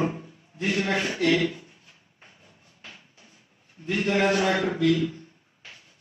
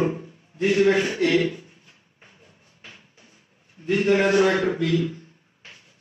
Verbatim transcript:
this is vector A, this is another vector B,